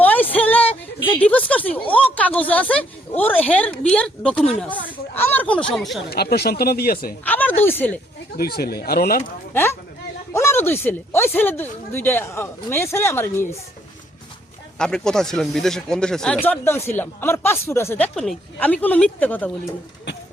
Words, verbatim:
ওই ছেলে যে ডিভোর্স করছে ও কাগজে আছে, ওর হের বিয়ের ডকুমেন্ট আছে, আমার কোনো সমস্যা নেই। আপনার সন্তানাদি আছে? আমার দুই ছেলে। দুই ছেলে? আর ওনার? হ্যাঁ, ওনারও দুই ছেলে। ওই ছেলে দুইটা মেয়ে ছেলে আমার নিয়ে এসেছে। আপনি কোথায় ছিলেন? বিদেশে? কোন দেশে ছিলেন? জর্দান ছিলাম। আমার পাসপোর্ট আছে, দেখবেন। আমি কোনো মিথ্যে কথা বলি না।